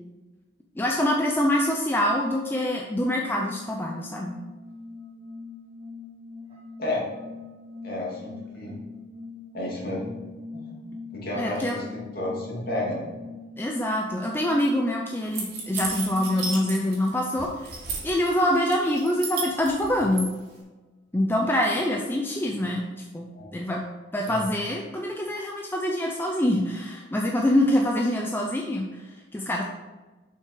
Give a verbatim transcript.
Eu acho que é uma pressão mais social do que do mercado de trabalho, sabe? É, eu sinto que é isso mesmo. Porque a É, porque parte eu, do escritório se pega, né? exato. Eu tenho um amigo meu que ele já tentou a O A B algumas vezes, ele não passou. E ele usa a O A B de amigos e tá advogando. Então, pra ele, é assim, X, né? Tipo, ele vai, vai Sim. fazer quando ele quiser realmente fazer dinheiro sozinho. Mas enquanto ele não quer fazer dinheiro sozinho, que os caras